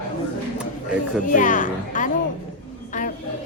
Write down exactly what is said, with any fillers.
It could yeah, be. I don't. I.